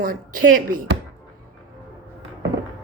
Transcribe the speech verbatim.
One can't be.